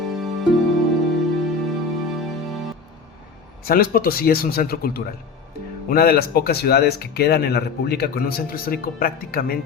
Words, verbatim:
San Luis Potosí es un centro cultural, una de las pocas ciudades que quedan en la República con un centro histórico prácticamente